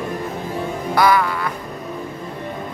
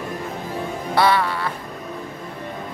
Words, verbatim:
Ah.